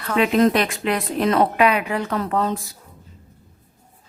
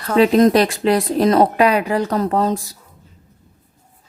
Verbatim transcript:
Splitting takes place in octahedral compounds.